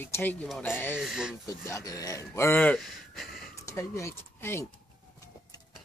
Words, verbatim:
Can't give all the ass woman for ducking that word. Tell you I can't.